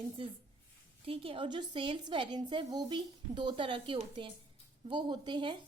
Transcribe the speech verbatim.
ठीक है। और जो सेल्स वेरिएंस है वो भी दो तरह के होते हैं, वो होते हैं